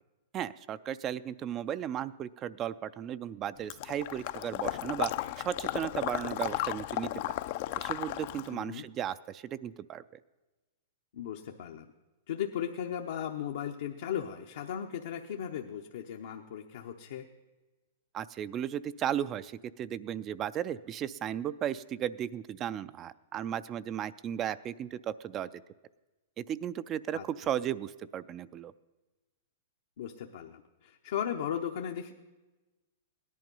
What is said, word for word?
হ্যাঁ, সরকার চাইলে কিন্তু মোবাইলে মান পরীক্ষার দল পাঠানো এবং বাজারে স্থায়ী পরীক্ষাগার বসানো বা সচেতনতা বাড়ানোর ব্যবস্থা কিন্তু নিতে পারে। এসব উদ্যোগ কিন্তু হুম, মানুষের যে আস্থা সেটা কিন্তু বাড়বে। বুঝতে পারলাম। যদি পরীক্ষাগার বা মোবাইল টিম চালু হয়, সাধারণ ক্রেতারা কিভাবে বুঝবে যে মান পরীক্ষা হচ্ছে? আচ্ছা, এগুলো যদি চালু হয় সেক্ষেত্রে দেখবেন যে বাজারে বিশেষ সাইনবোর্ড বা স্টিকার দিয়ে কিন্তু জানানো হয়। আর মাঝে, মাঝে মাইকিং বা অ্যাপে কিন্তু তথ্য দেওয়া যেতে পারে। এতে কিন্তু ক্রেতারা খুব আচ্ছা, সহজেই বুঝতে পারবেন এগুলো। বুঝতে পারলাম। শহরে বড় দোকানে দেখি